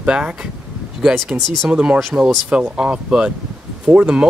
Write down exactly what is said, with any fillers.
back. You guys can see some of the marshmallows fell off, but for the most